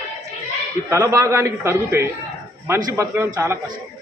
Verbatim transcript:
ఈ తల భాగానికి తరిగితే మనిషి బతకడం చాలా కష్టం.